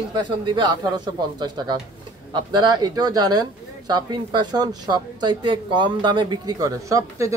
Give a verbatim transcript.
Fashion দিবে আঠারোশো পঞ্চাশ টাকা। আপনারা এটাও জানেন শাপিন ফ্যাশন সবচাইতে কম দামে বিক্রি করে, সবচাইতে